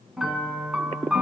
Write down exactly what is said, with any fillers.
(no speech)